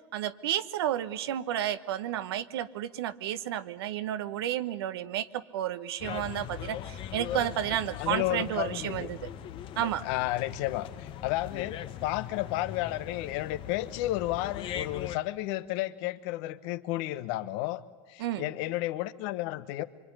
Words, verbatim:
அந்த பேசுற ஒரு விஷயம் கூட இப்ப வந்து நான் மைக்ல புடிச்சு நான் பேசுறேன் அப்படின்னா, என்னோட உடையும், என்னுடைய மேக்கப் ஒரு விஷயமா தான் பார்த்தீங்கன்னா, எனக்கு வந்து பார்த்தீங்கன்னா, அந்த அதுல ஒரு கான்ஃபிடென்ட் ஒரு விஷயம் பங்களிக்குது. வந்தது. ஆமா. ஆ நிச்சயமா. அதாவது பார்க்கிற பார்வையாளர்கள் என்னுடைய பேச்சை ஒரு வாரி ஒரு ஒரு சதவிகிதத்திலே கேட்கிறதற்கு கூடியிருந்தாலும், ம். என் என்னுடைய உடை அலங்காரத்தையும்